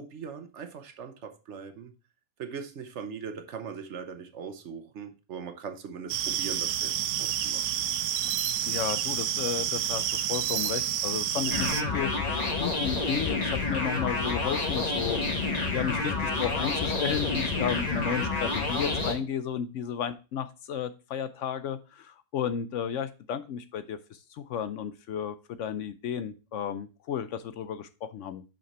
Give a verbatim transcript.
Probieren, einfach standhaft bleiben. Vergiss nicht Familie, da kann man sich leider nicht aussuchen, aber man kann zumindest probieren, das Beste draus zu machen. Ja, du, das, äh, das hast du vollkommen recht. Also das fand ich eine gute, gute Idee. Ich habe mir nochmal so geholfen, so, ja, mich richtig darauf einzustellen, wie ich da mit einer neuen Strategie jetzt reingehe, so in diese Weihnachtsfeiertage. Äh, Feiertage. Und äh, ja, ich bedanke mich bei dir fürs Zuhören und für, für deine Ideen. Ähm, cool, dass wir darüber gesprochen haben.